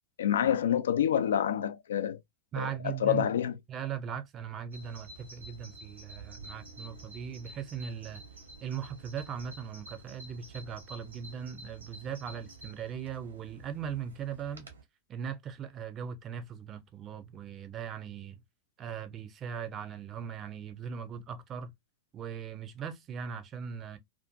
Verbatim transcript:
معايا في النقطة دي والّا عندك معاك اعتراض جدًا. عليها؟ لا، لا بالعكس أنا معاك جدًا وأتّفق جدًا في ال معاك في النقطة دي، بحيث إن ال المحفّزات عامةً والمكافآت دي بتشجّع الطالب جدًا، آآ بالذات على الاستمرارية، والأجمل من كده بقى إنها بتخلق آه، جو التنافس بين الطلاب، وده يعني آآ بيساعد على اللي هم يعني يبذلوا مجهود أكتر، ومش بس يعني عشان